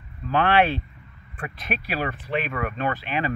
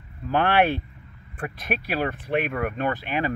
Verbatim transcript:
My particular flavor of Norse anime